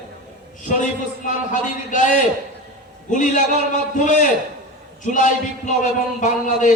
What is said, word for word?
শরীফ ওসমান হাদির গায়ে গুলি লাগার মাধ্যমে জুলাই বিপ্লব এবং বাংলাদেশ